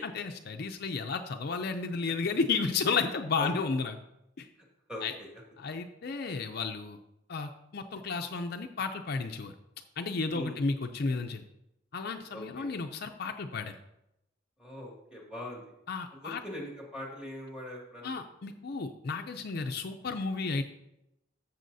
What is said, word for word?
అంటే స్టడీస్‌లో ఎలా చదవాలి అనేది లేదు గానీ, ఈ విషయంలో అయితే బానే ఉంది నాకు. అయి ఓకే. అయితే వాళ్ళు ఆహ్, మొత్తం క్లాస్‌లో అందరిని పాటలు పాడించేవారు. అంటే ఏదో హ్మ్. ఒకటి మీకొచ్చినదని చెప్పి. అలాంటి సమయంలో ఓకే. నేనొకసారి పాటలు పాడాను. ఓహ్! ఓకే. బావుంది. ఆ! పాట గుర్తున్నాయా నీకా పాటలు ఏమేమి పాడావు ఆ! ఎప్పుడన్నా? మీకు 'నాగార్జున' గారి 'సూపర్' మూవీ ఐ